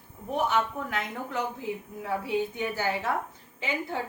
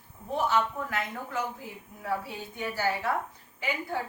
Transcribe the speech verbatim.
वो आपको नाइन ओ क्लॉक भेज भेज दिया जाएगा। Ten thirty